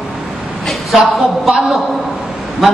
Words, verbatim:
Sa kubalo